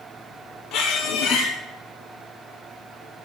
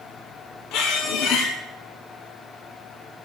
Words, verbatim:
(no speech)